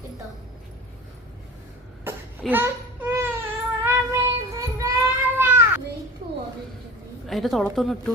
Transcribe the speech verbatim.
Ito. അതിന്റെ തുളത്തൊന്നിട്ടു.